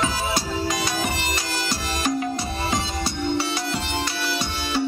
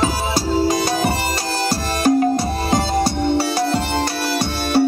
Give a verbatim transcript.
(no speech)